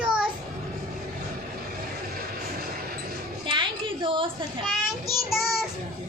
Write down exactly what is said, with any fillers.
Thank you, dost. Thank you, dost.